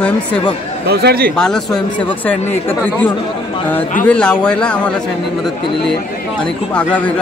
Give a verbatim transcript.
स्वयंसेवक बाल स्वयंसेवक साहेबांनी एकत्रित येऊन दिवे लावायला आम्हाला त्यांनी मदत केलेली आहे आणि खूप आगळा वेगळा